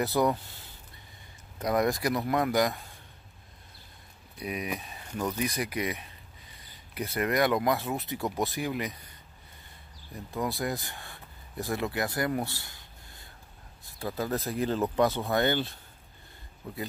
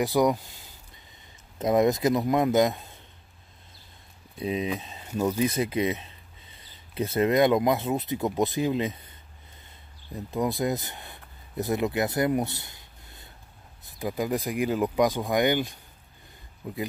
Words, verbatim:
Eso, cada vez que nos manda, eh, nos dice que, que se vea lo más rústico posible. Entonces, eso es lo que hacemos, tratar de seguirle los pasos a él, porque él